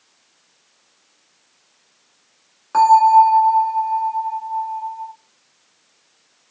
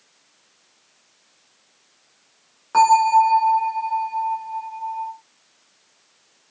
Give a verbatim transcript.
(no speech)